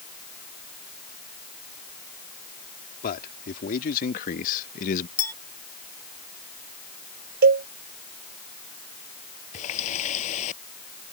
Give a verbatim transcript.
But if wages increase, it is